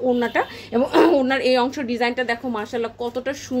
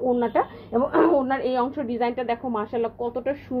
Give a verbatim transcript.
ওড়নাটা এবং ওড়নার এই অংশ ডিজাইনটা দেখো মাশাআল্লাহ কতটা সুন্দর